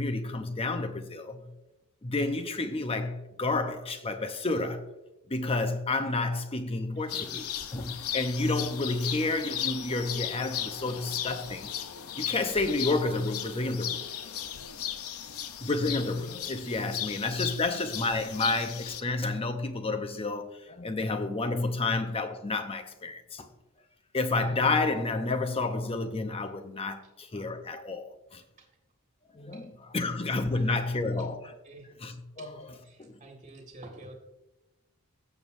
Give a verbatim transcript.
community comes down to Brazil, then you treat me like garbage, like basura, because I'm not speaking Portuguese. And you don't really care. You, you, your, your attitude is so disgusting. You can't say New Yorkers are rude, Brazilians are rude. Brazilians are rude, if you ask me. And that's just that's just my my experience. I know people go to Brazil and they have a wonderful time. That was not my experience. If I died and I never saw Brazil again, I would not care at all. I would not care at all.